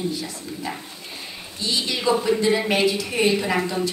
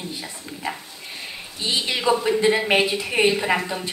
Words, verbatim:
이셨습니다. 이 일곱 분들은 매주 토요일 도남동